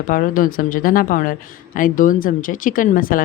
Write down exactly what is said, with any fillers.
powder, दोन चमचे धना पावडर आणि दोन चमचे चिकन मसाला